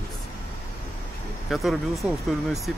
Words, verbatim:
который, безусловно, в той или иной степени